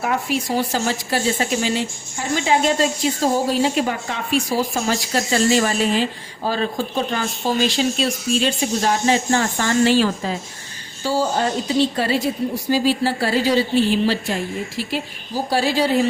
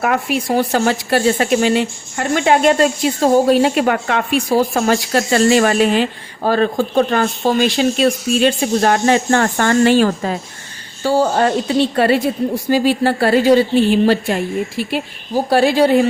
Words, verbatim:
काफ़ी सोच समझकर, जैसा कि मैंने हरमिट आ गया तो एक चीज़ तो हो गई ना कि काफ़ी सोच समझकर चलने वाले हैं, और ख़ुद को ट्रांसफॉर्मेशन के उस पीरियड से गुजारना इतना आसान नहीं होता है। तो इतनी करेज, उसमें भी इतना करेज और इतनी हिम्मत चाहिए, ठीक है। वो करेज और हिम्मत